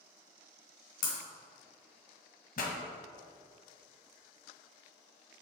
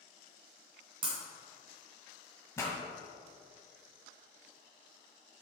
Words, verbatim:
(no speech)